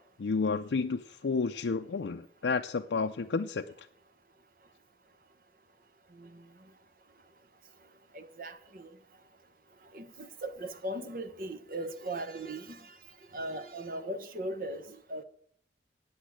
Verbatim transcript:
You are free to forge your own. That's a powerful concept. Mm, exactly. It puts the responsibility uh, squarely uh, on our shoulders. Uh,